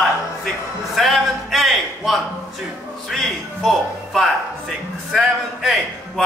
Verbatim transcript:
five, six, seven, eight. One, two, three, four, five, six, seven, eight. One.